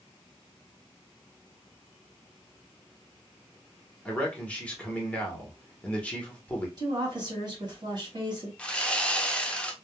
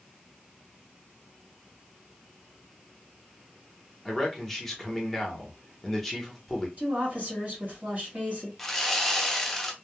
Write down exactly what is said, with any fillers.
I reckon she's coming now, and the chief of police. Two officers with flushed faces.